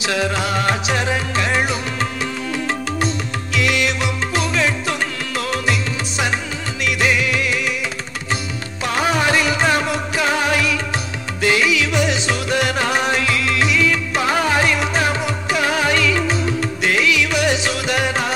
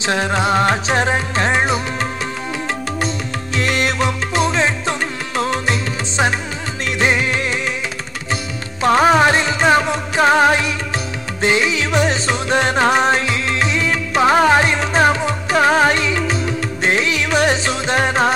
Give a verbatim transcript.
ചരാചരങ്ങളും ഏവം പുകഴ്ത്തുന്നു നിൻ സന്നിധേ. പാരിൽ നമുക്കായി ദൈവസുതനായി, പാരിൽ നമുക്കായി ദൈവസുതനായി